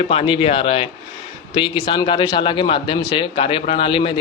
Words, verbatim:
पानी भी आ रहा है। तो ये किसान कार्यशाला के माध्यम से कार्यप्रणाली में